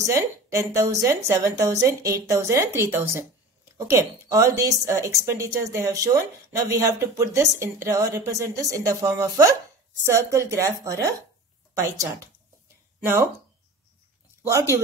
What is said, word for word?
ten thousand, seven thousand, eight thousand and three thousand. Okay, all these uh, expenditures they have shown. Now we have to put this in or represent this in the form of a circle graph or a pie chart. Now what you will